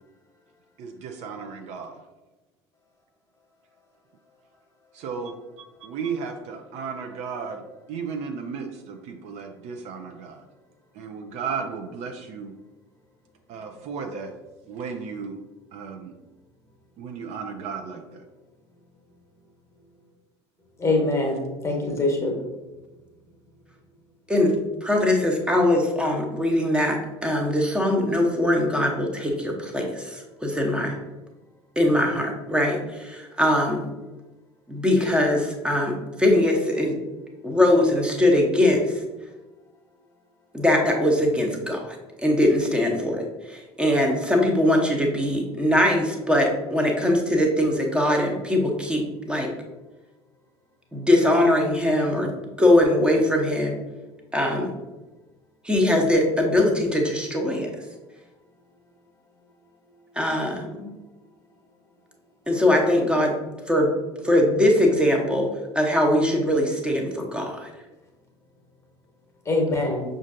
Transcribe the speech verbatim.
is dishonoring God. So we have to honor God even in the midst of people that dishonor God. And God will bless you uh, for that when you um, when you honor God like that. Amen. Thank you, Bishop. And Prophetess, as I was um, reading that, um, the song "No Foreign God Will Take Your Place" was in my in my heart, right? Um, because um, Phineas rose and stood against that that was against God and didn't stand for it. And some people want you to be nice, but when it comes to the things of God and people keep like dishonoring him or going away from him, um, he has the ability to destroy us. Um, and so I thank God for, for this example of how we should really stand for God. Amen.